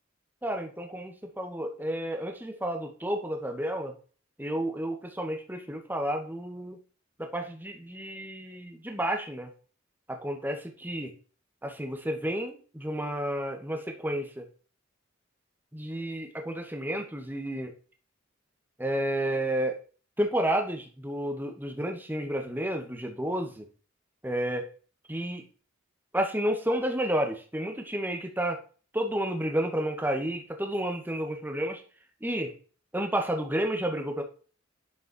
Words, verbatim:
Cara, então como você falou, é, antes de falar do topo da tabela, eu, eu pessoalmente prefiro falar do, da parte de, de, de baixo, né? Acontece que, assim, você vem de uma, de uma sequência de acontecimentos e é, temporadas do, do- dos grandes times brasileiros, do G doze, é, que assim não são das melhores. Tem muito time aí que tá todo ano brigando para não cair, que tá todo ano tendo alguns problemas. E ano passado o Grêmio já brigou